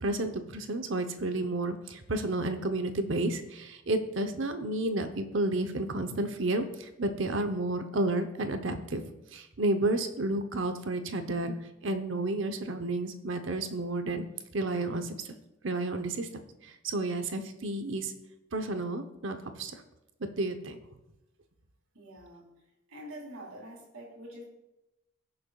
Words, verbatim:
person to person, so it's really more personal and community based. It does not mean that people live in constant fear, but they are more alert and adaptive. Neighbors look out for each other, and knowing your surroundings matters more than relying on system, relying on the system. So yeah, safety is personal, not abstract. What do you think? Yeah, and there's another aspect which is